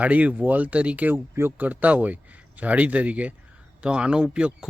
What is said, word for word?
જાળી વોલ તરીકે ઉપયોગ કરતા હોય, જાળી તરીકે, તો આનો ઉપયોગ